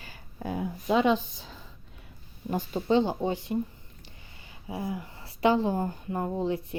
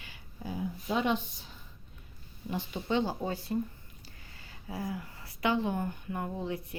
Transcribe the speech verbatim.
Зараз наступила осінь, стало на вулиці